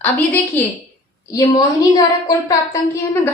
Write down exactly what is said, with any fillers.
अब ये देखिए, ये मोहिनी द्वारा कुल प्राप्तांक है ना